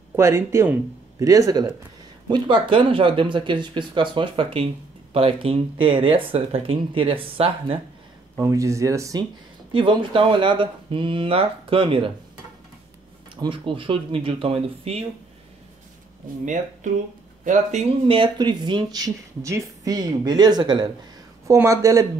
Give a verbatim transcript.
quarenta e um. Beleza, galera? Muito bacana, já demos aqui as especificações para quem, para quem interessa, para quem interessar, né? Vamos dizer assim. E vamos dar uma olhada na câmera. Vamos, deixa eu medir o tamanho do fio. Um metro. Ela tem um metro e vinte de fio, beleza, galera? O formato dela é